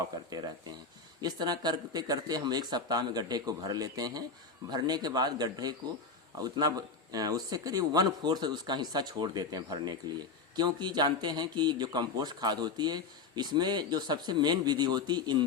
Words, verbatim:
करते रहते हैं। इस तरह करते करते हम एक सप्ताह में गड्ढे को भर लेते हैं। भरने के बाद गड्ढे को उतना उससे करीब वन फोर्थ उसका हिस्सा छोड़ देते हैं भरने के लिए, क्योंकि जानते हैं कि जो कंपोस्ट खाद होती है इसमें जो सबसे मेन विधि होती है